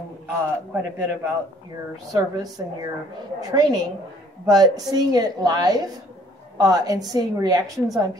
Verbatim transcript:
uh, quite a bit about your service and your training, but seeing it live uh, and seeing reactions on